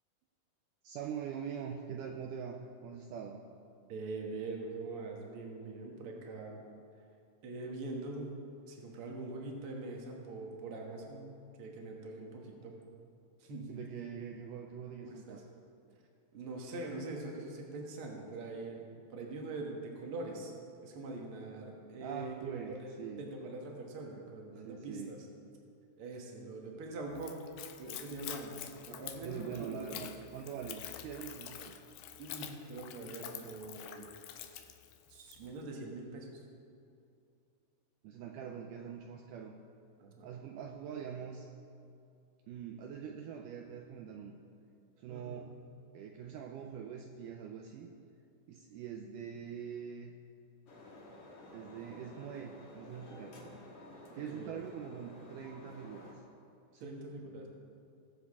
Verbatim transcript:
Samuel, amigo mío, ¿qué tal? ¿Cómo te va? ¿Cómo has estado? Eh, bien, ¿cómo vas? Bien, bien, por acá eh, viendo si comprar algún jueguito de mesa por, por Amazon que, que me antoje un poquito. ¿De qué, qué, qué juego, qué juego te quieres ¿Cómo comprar? estás? No sé, no sé, eso, eso estoy pensando. Por ahí, por ahí vi uno de, de colores. Es como adivinar Ah, eh, qué color puede, le, le sí, toca a la otra persona, con- sí, dando sí. pistas. Ese, lo, lo he pensado un poco. Yo tenía ganas. Ahora Ese es bueno, la mismo, verdad. ¿Cuánto vale? Sí, ya lo viste. mm, creo que valía como menos de cien mil pesos. No es tan caro, pensé que es mucho más caro. ¿Has, Ajá. has jugado, digamos, mm, ah, de, de- de hecho, no, te, voy a te voy a comentar uno. Es Ajá. uno, eh, creo que se llama como Juego de Espías, algo así. Y, s- y es de, es de, es como de, no sé cómo explicártelo. Tienes un tablero como con treinta figuras, treinta ¿sí? figuras.